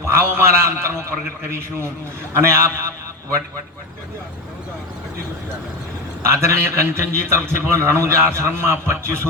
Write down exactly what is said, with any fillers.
ભાવ અમારા અંતરમાં પ્રગટ કરીશું. અને આપ આદરણીય કંચનજી તરફથી પણ રણુજા આશ્રમમાં પચીસો